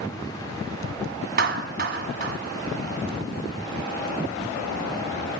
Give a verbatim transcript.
(no speech)